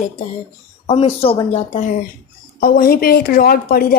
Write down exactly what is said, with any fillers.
लेता है और मिस्सो बन जाता है और वहीं पे एक रॉड पड़ी